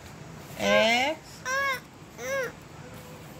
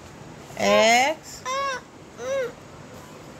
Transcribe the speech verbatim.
X